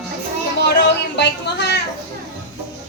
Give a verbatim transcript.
Tomorrow yung bike mo ha.